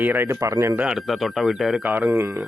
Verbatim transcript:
ക്ലിയറായിട്ട് പറഞ്ഞിട്ടുണ്ട്. അടുത്ത തൊട്ട വീട്ടുകാർ കാറും